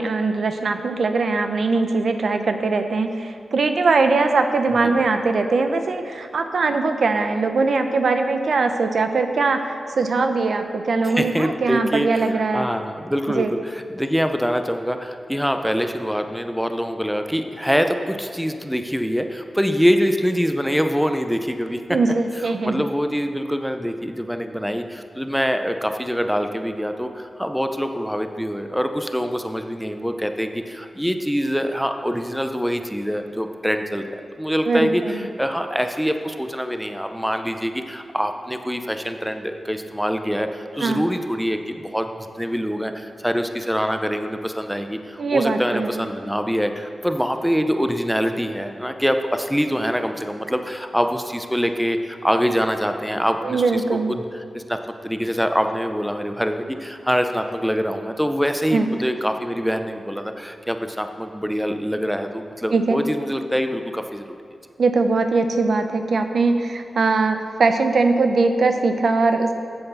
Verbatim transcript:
रचनात्मक लग रहे हैं, आप नई नई चीज़ें ट्राई करते रहते हैं, क्रिएटिव आइडियाज़ आपके दिमाग में आते रहते हैं। वैसे आपका अनुभव क्या रहा है? लोगों ने आपके बारे में क्या सोचा? फिर क्या सुझाव दिए आपको? क्या लोगों ने कहा कि हाँ, देखिए बढ़िया लग रहा है? हाँ, बिल्कुल, जी। बिल्कुल। देखिए, मैं बताना चाहूँगा कि हाँ, पहले शुरुआत में तो बहुत लोगों को लगा कि है तो कुछ चीज़ तो देखी हुई है, पर ये जो इसने चीज़ बनाई है, वो नहीं देखी कभी। जी। मतलब वो चीज़ बिल्कुल मैंने देखी, जो मैंने बनाई, तो मैं अ, काफ़ी जगह डाल के भी गया, तो हाँ, बहुत से लोग प्रभावित भी हुए और कुछ लोगों को समझ भी नहीं आई। वो कहते हैं कि ये चीज़ हाँ, ओरिजिनल तो वही चीज़ है, जो ट्रेंड चल रहा है। तो मुझे लगता है कि हुँ। अ, हाँ, ऐसे ही आपको सोचना भी नहीं है। आप मान लीजिए कि आपने कोई फैशन ट्रेंड का इस्तेमाल किया है, तो हाँ, ज़रूरी थोड़ी है कि बहुत जितने भी लोग हैं, सारे उसकी सराहना करेंगे, उन्हें पसंद आएगी। ये हो सकता बात है तो उन्हें है। पसंद ना भी आए, पर वहाँ पे ये जो ओरिजिनैलिटी है ना, कि आप असली तो हैं ना कम से कम, मतलब आप उस चीज़ को लेके आगे जाना चाहते हैं, आप अपने उस चीज़ को बिल्कुल। खुद रचनात्मक तरीके से, जैसा आपने भी बोला मेरे बारे में कि हाँ, रचनात्मक लग रहा हूँ मैं, तो वैसे ही हुँ, मुझे काफ़ी मेरी बहन ने भी बोला था कि आप रचनात्मक बढ़िया लग रहा है, तो मतलब ठीक है। वो चीज़ मुझे लगता है कि बिल्कुल काफ़ी ज़रूरी है। जी। ये तो बहुत ही अच्छी बात है कि आपने अ, फैशन ट्रेंड को देखकर सीखा और उस